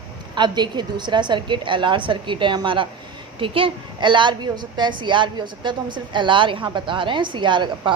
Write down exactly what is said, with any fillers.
अब देखिए दूसरा सर्किट एल आर सर्किट है हमारा, ठीक है। एल आर भी हो सकता है, सी आर भी हो सकता है, तो हम सिर्फ एल आर यहाँ बता रहे हैं, सी आर